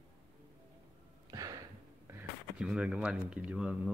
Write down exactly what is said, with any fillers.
Не много маленький диван, но